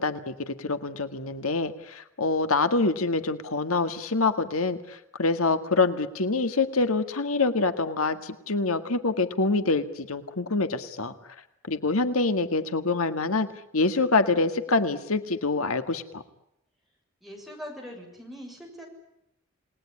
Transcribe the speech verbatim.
다는 얘기를 들어본 적이 있는데 어 나도 요즘에 좀 번아웃이 심하거든. 그래서 그런 루틴이 실제로 창의력이라던가 집중력 회복에 도움이 될지 좀 궁금해졌어. 그리고 현대인에게 적용할 만한 예술가들의 습관이 있을지도 알고 싶어. 예술가들의 루틴이 실제